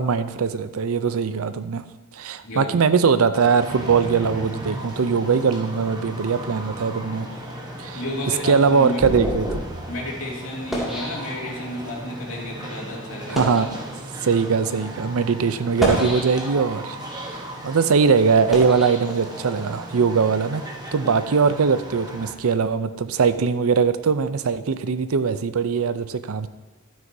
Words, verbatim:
Mind fresh रहता है। ये तो सही कहा तुमने। बाकी मैं भी सोच रहा था यार फुटबॉल के अलावा कुछ देखूँ तो योगा ही कर लूँगा मैं भी। बढ़िया प्लान बताया तुमने। इसके अलावा और क्या देख रहे थे? हाँ हाँ सही कहा सही कहा। मेडिटेशन वगैरह भी हो जाएगी और मतलब सही रहेगा। ये वाला आइडिया मुझे अच्छा लगा योगा वाला ना। तो बाकी और क्या करते हो तुम इसके अलावा? मतलब साइकिलिंग वगैरह करते हो? मैंने साइकिल खरीदी थी वैसे ही पड़ी है यार जब से काम